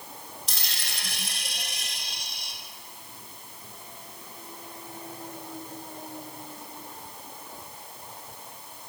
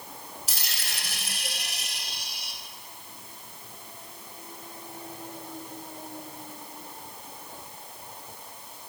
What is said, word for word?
(no speech)